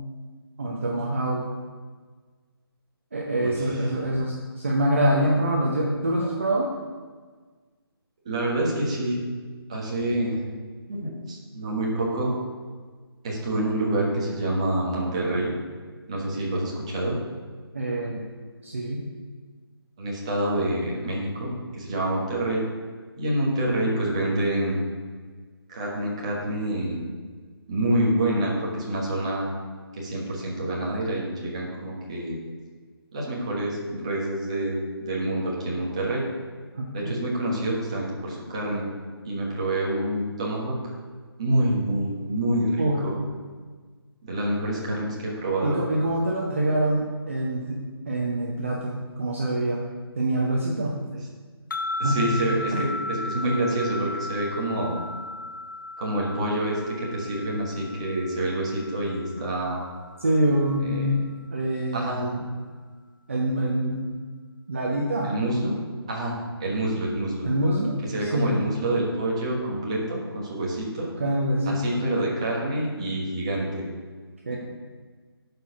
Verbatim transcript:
on the Mojado. Eh, Eso, eso, eso, esos se me agradaría probarlos. ¿Ya- ¿Tú los has probado? La verdad es que sí, hace no muy poco estuve en un lugar que se llama Monterrey, no sé si lo has escuchado, Eh, sí. un estado de México que se llama Monterrey, y en Monterrey pues venden carne, carne muy buena porque es una zona que es cien por ciento ganadera y llegan como que las mejores reses de, del mundo aquí en Monterrey. De hecho, es muy conocido justamente por su carne y me probé un tomahawk muy, muy, muy Uf. rico, de las mejores carnes que he ¿Y, co- probado. y cómo te lo entregaron en, en el plato? ¿Cómo se veía? ¿Tenía el huesito? Es- sí, se- es que es, es muy gracioso porque se ve como, como el pollo este que te sirven, así que se ve el huesito y está... Sí, un... eh, ajá, eh, el, el- la el alita, muslo. Ajá, el muslo, el muslo. el muslo, Que se ve como el sí, muslo del pollo completo con su huesito, con el así huesito. pero de carne y gigante.